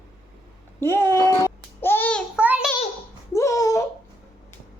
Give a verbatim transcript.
Yay! Yay! Falling! Yay!